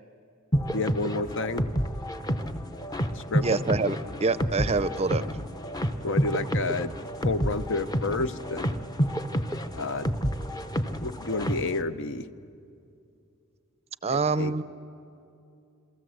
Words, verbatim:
Do you have one more thing? Script? Yes, I have it. Yeah, I have it pulled up. Do I do like a full run through it first? And, uh, do you want to be A or B? Um.